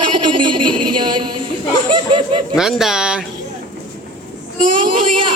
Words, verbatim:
Ako tumibig yan. Nanda! Kuya!